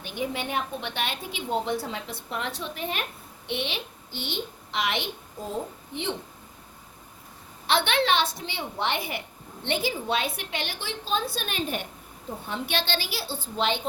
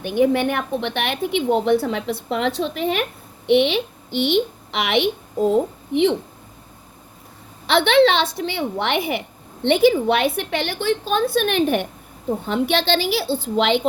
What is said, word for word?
देंगे। मैंने आपको बताया था कि वोवल्स हमारे पास पांच होते हैं, ए, ई, आई, ओ, यू। अगर लास्ट में वाई है लेकिन वाई से पहले कोई कॉन्सोनेंट है तो हम क्या करेंगे, उस वाई को